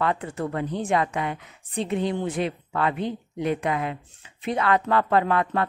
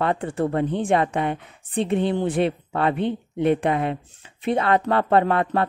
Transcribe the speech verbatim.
पात्र तो बन ही जाता है, शीघ्र ही मुझे पा भी लेता है। फिर आत्मा परमात्मा